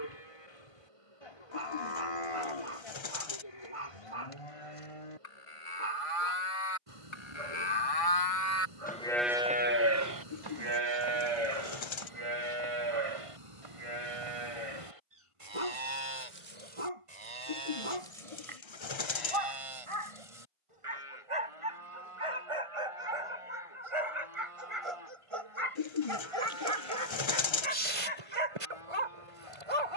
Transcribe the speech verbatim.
(no speech)